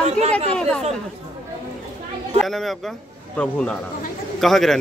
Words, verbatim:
क्या नाम है आपका? प्रभु नारायण। कहाँ के रहने